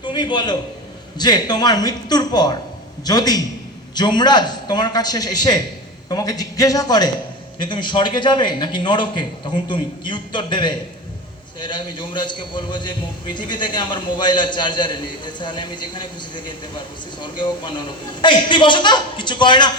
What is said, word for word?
তুমি বলো যে তোমার মৃত্যুর পর যদি যমরাজ তোমার কাছে এসে তোমাকে জিজ্ঞাসা করে যে তুমি স্বর্গে যাবে নাকি নরকে, তখন তুমি কি উত্তর দেবে? স্যার আমি যমরাজকে বলবো যে পৃথিবী থেকে আমার মোবাইল আর চার্জার এনে দিতে, তাহলে আমি যেখানে খুশি থেকে যেতে পারবো, সে স্বর্গে হোক বা নরকে। এই তুই বসো তো, কিছু করে না।